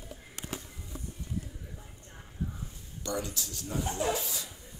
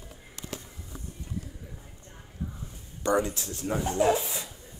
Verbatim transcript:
Burn it till there's nothing left.